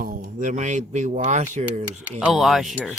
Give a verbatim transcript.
Oh, there might be washers in a washer.